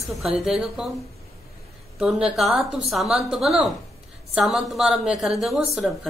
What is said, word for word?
इसको खरीदेगा कौन? तो उन्होंने कहा तुम सामान तो बनाओ, सामान तुम्हारा मैं खरीदूंगा, सुलभ